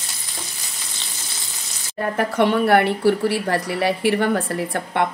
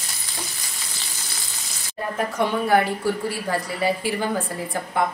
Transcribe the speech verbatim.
आता खमंग आणि कुरकुरीत भाजलेला हिरवा मसाल्याचा पापड